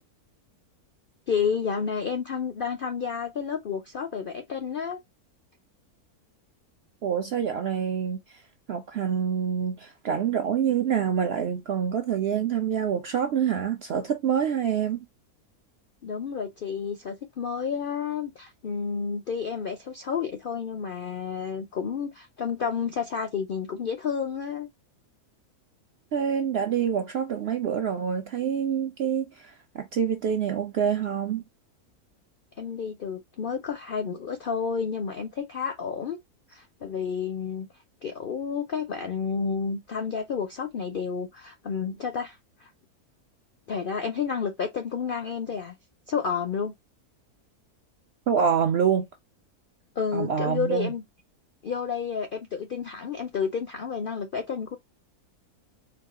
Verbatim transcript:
Chị, dạo này em tham đang tham gia cái lớp workshop về vẽ tranh á. Ủa sao dạo này học hành rảnh rỗi như thế nào mà lại còn có thời gian tham gia workshop nữa hả? Sở thích mới hả em? Đúng rồi chị, sở thích mới á. Ừm, tuy em vẽ xấu xấu vậy thôi nhưng mà cũng trong trong xa xa thì nhìn cũng dễ thương á. Thế đã đi workshop được mấy bữa rồi, thấy cái activity này ok không? Em đi được mới có hai bữa thôi nhưng mà em thấy khá ổn. Tại vì kiểu các bạn tham gia cái workshop này đều um, cho ta. Thật ra em thấy năng lực vẽ tranh cũng ngang em thôi à. Xấu òm luôn. Đâu ồm luôn, ồm Ừ, kiểu ồm vô đây luôn. em vô đây em tự tin thẳng, em tự tin thẳng về năng lực vẽ tranh của